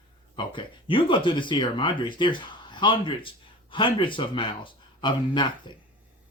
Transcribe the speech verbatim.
Okay, you go through the Sierra Madres, there's hundreds, hundreds of miles of nothing.